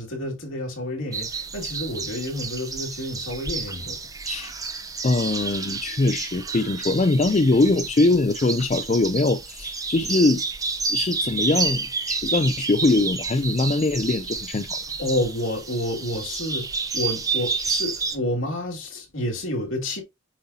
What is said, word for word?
这个这个要稍微练一练。但其实我觉得有种这个这个，其实你稍微练一练你就。嗯，确实可以这么说。那你当时游泳学游泳的时候，你小时候有没有就是是怎么样让你学会游泳的？还是你慢慢练着练着就很擅长了？哦，我我我是我我是我妈也是有一个契